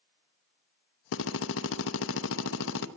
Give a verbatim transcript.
(no speech)